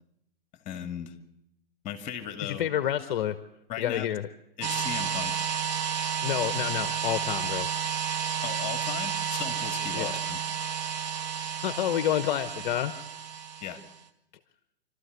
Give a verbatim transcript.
And my favorite, though. Who's your favorite wrestler? Right you gotta now, hear it. It's C M Punk. No, no, no. All time, bro. Oh, all time? Stone Cold Steve Austin. Yeah. Oh, we going classic, huh? Yeah.